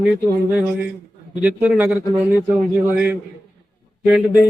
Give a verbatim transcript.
ਤੋਂ ਹੁੰਦੇ ਹੋਏ ਬਜਿੱਤਰ ਨਗਰ ਕਲੋਨੀ ਤੋਂ ਹੁੰਦੇ ਹੋਏ ਪਿੰਡ ਦੇ